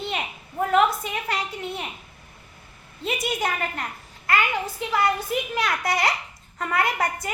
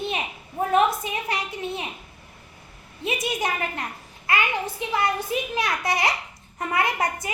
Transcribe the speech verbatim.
है, वो लोग सेफ हैं कि नहीं है, ये चीज़ ध्यान रखना है। एंड उसके बाद उसी में आता है हमारे बच्चे